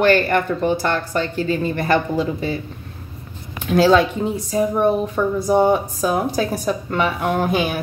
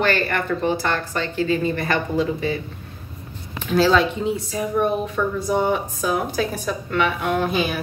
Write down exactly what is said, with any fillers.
way after Botox, like it didn't even help a little bit. And they're like, you need several for results. So I'm taking stuff in my own hands.